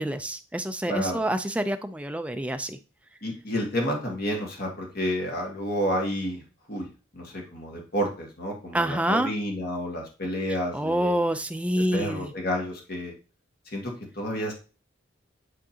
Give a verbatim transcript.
Eso se eso Claro. así sería como yo lo vería, sí. Y y el tema también, o sea, porque, ah, luego hay, uy, no sé, como deportes, ¿no? Como la Ajá. taurina o las peleas de Oh, de perros, sí. de gallos, que siento que todavía es